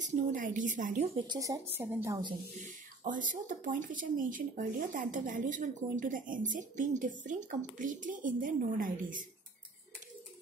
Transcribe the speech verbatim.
node I D's value, which is at seven thousand. Also, the point which I mentioned earlier, that the values will go into the N set being differing completely in their node I Ds.